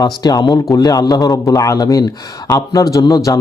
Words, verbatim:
পাঁচটি আমল করলে আল্লাহ রাব্বুল আলামিন আপনার জন্য